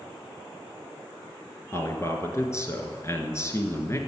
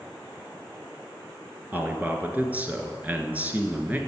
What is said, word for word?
Alibaba did so, and Sima